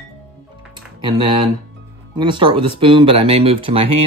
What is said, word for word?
And then I'm gonna start with a spoon, but I may move to my hand.